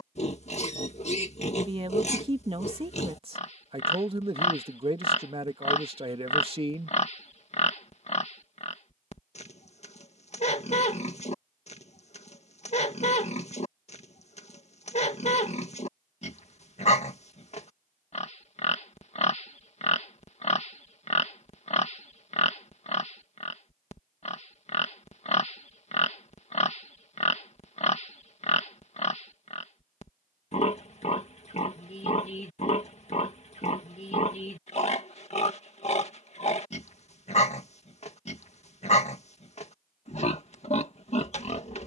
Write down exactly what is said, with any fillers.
You'll be able to keep no secrets. I told him that he was the greatest dramatic artist I had ever seen.